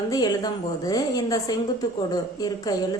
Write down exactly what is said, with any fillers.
வந்து எழுதும்போது இந்த செங்குத்து கோடு இருக்க எழுத்து